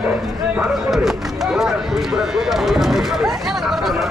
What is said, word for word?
Bharat